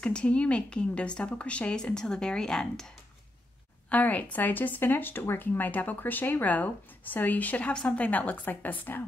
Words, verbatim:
Continue making those double crochets until the very end. All right, so I just finished working my double crochet row. So you should have something that looks like this now.